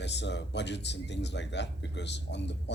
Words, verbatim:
lesser budgets and things like that, because on the on